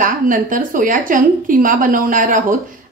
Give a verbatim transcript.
नंतर सोया चंक कीमा बनवणार आहोत